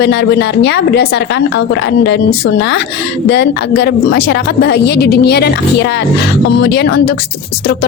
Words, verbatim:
sebenar-benarnya berdasarkan Al-Quran dan Sunnah, dan agar masyarakat bahagia di dunia dan akhirat. Kemudian untuk struktur